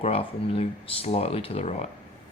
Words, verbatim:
graph will move slightly to the right.